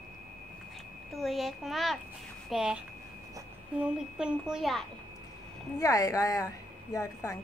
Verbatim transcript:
ตัวเล็กมากแต่น้องบิ๊กเป็นผู้ใหญ่ใหญ่อะไรอ่ะใหญ่ภาษา